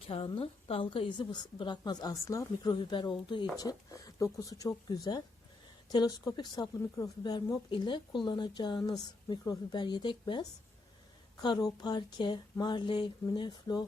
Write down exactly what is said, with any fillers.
mekanı. Dalga izi bırakmaz asla. Mikrofiber olduğu için dokusu çok güzel. Teleskopik saplı mikrofiber mop ile kullanacağınız mikrofiber yedek bez, karo, parke, marley, müneflo,